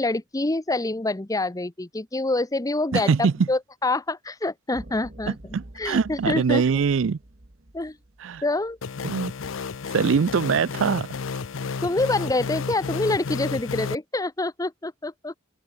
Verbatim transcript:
लड़की ही सलीम बन के आ गई थी, क्योंकि वो वैसे भी वो गेटअप जो था। अरे नहीं, तो सलीम तो मैं था। तुम ही बन गए थे क्या? तुम ही लड़की जैसे दिख रहे थे।